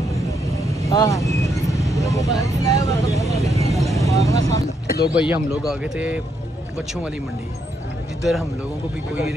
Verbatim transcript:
हाँ लो भाई हम लोग आ गए थे बच्चों वाली मंडी, जिधर हम लोगों को भी कोई